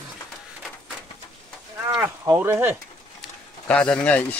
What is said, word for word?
À, hậu đây hết. Cá chân ngay